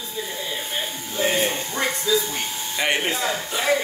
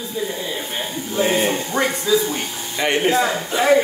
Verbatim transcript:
This nigga in, man. Playing some bricks this week. Hey, listen. God, hey.